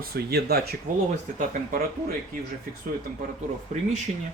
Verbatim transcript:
Є датчик вологості та температури, який вже фіксує температуру в приміщенні.